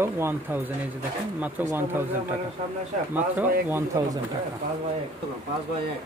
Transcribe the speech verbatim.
One thousand, এই যে দেখেন মাত্র ওয়ান থাউজেন্ড টাকা, মাত্র ওয়ান থাউজেন্ড টাকা।